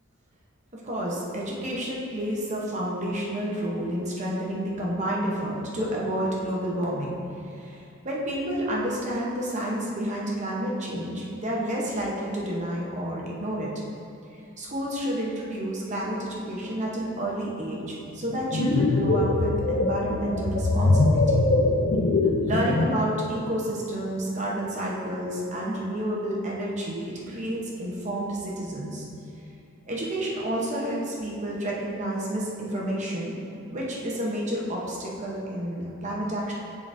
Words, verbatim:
Of course, education plays a foundational role in strengthening the combined effort to avoid global warming. When people understand the science behind climate change, they are less likely to deny or ignore it. Schools should introduce climate education at an early age so that children grow up with environmental responsibility. Learning about ecosystems, carbon cycles, and renewable energy, it creates informed citizens. Education also helps people recognize misinformation, which is a major obstacle in climate action.